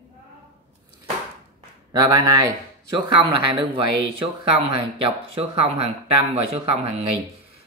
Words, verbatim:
Rồi bài này số không là hàng đơn vị, số không hàng chục, số không hàng trăm và số không hàng nghìn.